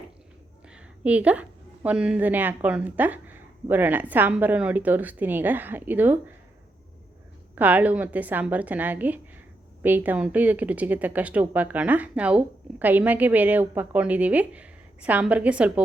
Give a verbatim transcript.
ಈಗ ಒಂದನೇ ಹಾಕ್ಕೊಳ್ತಾ ಬರೋಣ. ಸಾಂಬಾರು ನೋಡಿ ತೋರಿಸ್ತೀನಿ. ಈಗ ಇದು ಕಾಳು ಮತ್ತು ಸಾಂಬಾರು ಚೆನ್ನಾಗಿ ಬೇಯ್ತಾ ಉಂಟು. ಇದಕ್ಕೆ ರುಚಿಗೆ ತಕ್ಕಷ್ಟು ಉಪ್ಪು ಹಾಕೋಣ. ನಾವು ಕೈಮಾಗೆ ಬೇರೆ ಉಪ್ಪು ಹಾಕ್ಕೊಂಡಿದ್ದೀವಿ, ಸಾಂಬಾರಿಗೆ ಸ್ವಲ್ಪ